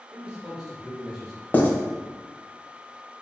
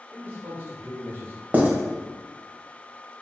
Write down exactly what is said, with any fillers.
In response to the regulations of the Constitution,